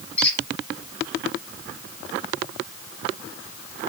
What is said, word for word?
(no speech)